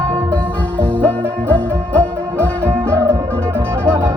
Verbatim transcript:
(no speech)